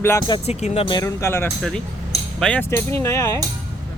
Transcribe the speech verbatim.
Black వచ్చి కింద maroon colour వస్తుంది. భయ్యా స్టెప్నీ నయా है